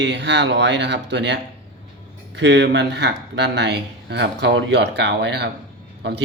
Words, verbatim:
ห้าร้อยนะครับตัวเนี้ยคือมันหักด้านในนะครับเขาหยอดกาวไว้นะครับ